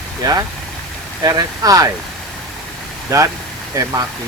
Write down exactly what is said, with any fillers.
ya, R S I dan E M A K I